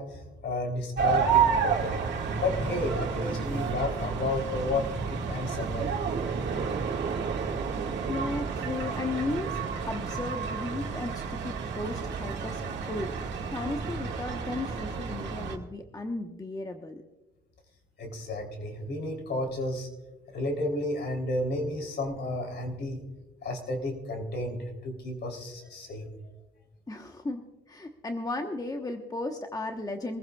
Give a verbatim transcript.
uh, describe it. But hey, at least we laugh about what it answered. No, true. I mean, absurd, weak, and stupid posts help us cool. Honestly, without them, social media would be unbearable. Exactly. We need coaches, relatively, and uh, maybe some uh, anti-aesthetic content to keep us sane. And one day we'll post our legendary